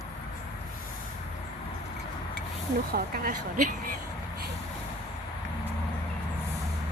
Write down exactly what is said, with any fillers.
หนูขอกล้าเขาด้วย